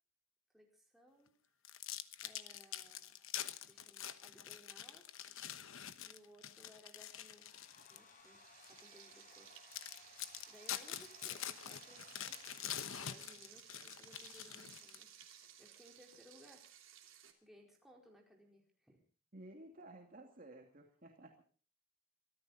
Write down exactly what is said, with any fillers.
flexão, é, abdominal, e o outro era agachamento, né? Só com peso do corpo. Daí eu ainda gostei, dez minutos, eu fiquei em terceiro lugar. Ganhei desconto na academia. Eita, aí tá certo.